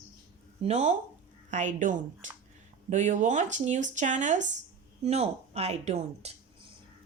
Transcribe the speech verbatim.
No, I don't. Do you watch news channels? No, I don't.